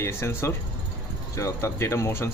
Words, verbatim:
এই সেন্সর অর্থাৎ যেটা মোশন